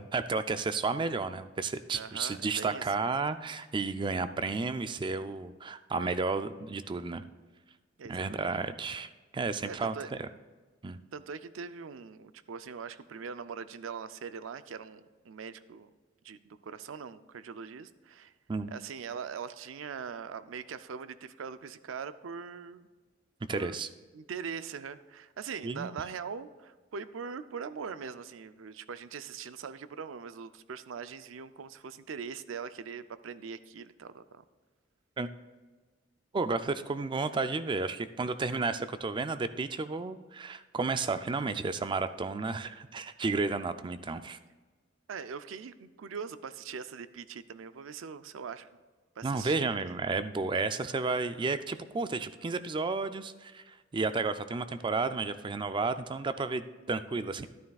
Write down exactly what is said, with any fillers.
É porque ela quer ser só a melhor, né? Ela quer ser, tipo, se Aham, bem isso. destacar e ganhar prêmio e ser o, a melhor de tudo, né? É Exatamente. verdade. É, eu É, sempre falo tanto é, pra ela. Hum. tanto é que teve um, tipo assim, eu acho que o primeiro namoradinho dela na série lá, que era um, um médico de- do coração, não, um cardiologista. Hum. Assim, ela, ela tinha a- meio que a fama de ter ficado com esse cara por, por Interesse. interesse, aham. Assim, na, na Ih, real, foi por, por amor mesmo, assim. Tipo, a gente assistindo sabe que é por amor, mas os outros personagens viam como se fosse interesse dela querer aprender aquilo e tal, tal, tal. é. Pô, agora você ficou com vontade de ver. Acho que quando eu terminar essa que eu tô vendo, a The Pitt, eu vou começar finalmente essa maratona de Grey's Anatomy, então. É, eu fiquei curioso pra assistir essa The Pitt aí também. Eu vou ver se eu, se eu acho pra Não, veja, assistir e amigo, tal. é boa. Essa você vai. E é tipo curta, é tipo quinze episódios. E até agora só tem uma temporada, mas já foi renovada, então dá pra ver tranquilo, assim.